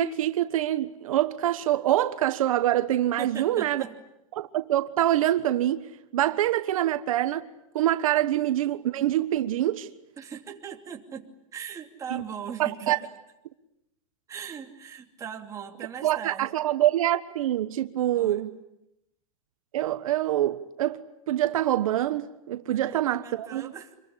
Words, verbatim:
aqui que eu tenho outro cachorro, outro cachorro agora, eu tenho mais de um, né? Outro cachorro que tá olhando pra mim, batendo aqui na minha perna, com uma cara de mendigo, mendigo pedinte. Tá bom, Rica. Tá bom, até mais A, a tarde. cara dele é assim, Oi. tipo, eu, eu, eu podia estar roubando, eu podia estar Podia estar me matando, matando.